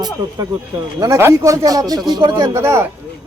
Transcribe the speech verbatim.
না না কি করেছেন আপনি, কি করেছেন দাদা?